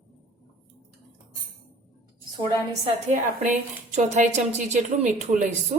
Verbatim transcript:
સોડાની સાથે આપણે ચોથાઈ ચમચી જેટલું મીઠું લઈશું.